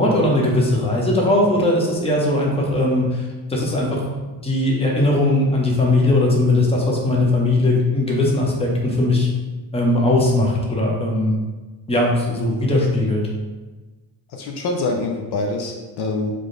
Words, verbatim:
oder eine gewisse Reise drauf oder ist es eher so einfach, ähm, das ist einfach die Erinnerung an die Familie oder zumindest das, was meine Familie in gewissen Aspekten für mich, ähm, ausmacht oder, ähm, ja, so so widerspiegelt? Also, ich würde schon sagen, irgendwie beides. Ähm